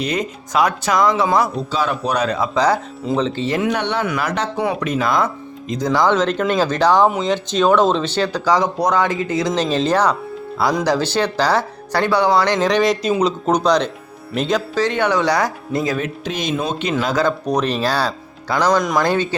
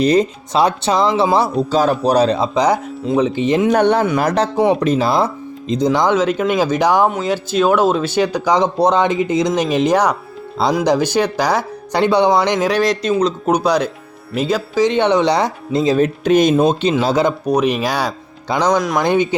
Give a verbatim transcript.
சாட்சாங்கமாக உட்கார போகிறாரு. அப்போ உங்களுக்கு என்னெல்லாம் நடக்கும் அப்படின்னா, இது நாள் வரைக்கும் நீங்கள் விடாமுயற்சியோட ஒரு விஷயத்துக்காக போராடிக்கிட்டு இருந்தீங்க இல்லையா, அந்த விஷயத்த சனி பகவானே நிறைவேற்றி உங்களுக்கு கொடுப்பாரு. மிகப்பெரிய அளவில் நீங்கள் வெற்றியை நோக்கி நகர போகிறீங்க. கணவன் மனைவிக்கு